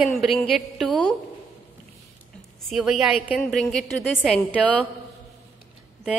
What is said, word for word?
I can bring it to, see over here, I can bring it to the center. Then